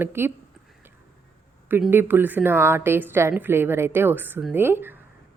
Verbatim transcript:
మనకి పిండి పులిసిన ఆ టేస్ట్ అండ్ ఫ్లేవర్ అయితే వస్తుంది.